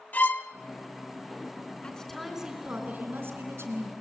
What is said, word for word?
At times he thought that he must give it to me.